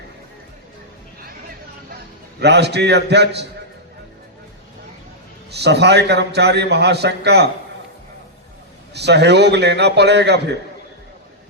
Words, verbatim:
राष्ट्रीय अध्यक्ष सफाई कर्मचारी महासंघ का सहयोग लेना पड़ेगा। फिर